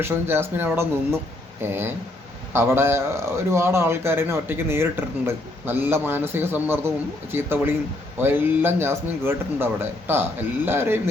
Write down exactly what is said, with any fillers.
ശേഷവും ജാസ്മിൻ അവിടെ നിന്നു. ഏ അവിടെ ഒരുപാട് ആൾക്കാരെ ഒറ്റയ്ക്ക് നേരിട്ടിട്ടുണ്ട്. നല്ല മാനസിക സമ്മർദ്ദവും ചീത്തവിളിയും എല്ലാം ജാസ്മിൻ കേട്ടിട്ടുണ്ട് അവിടെ കേട്ടാ. എല്ലാവരെയും